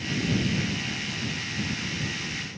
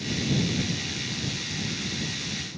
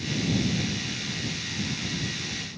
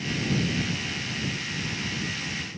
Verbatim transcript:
(no speech)